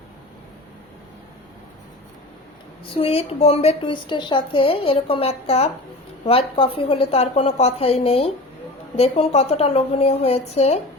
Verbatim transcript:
Sweet Bombay টুইস্টের সাথে এরকম এক কাপ হোয়াইট কফি হলে তার কোনো কথাই নেই। দেখুন কতটা লোভনীয় হয়েছে।